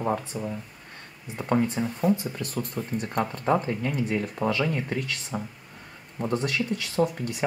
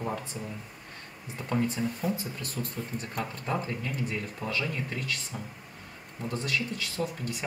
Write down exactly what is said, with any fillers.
кварцевая. Из дополнительных функций присутствует индикатор даты и дня недели в положении три часа. Водозащита часов пятьдесят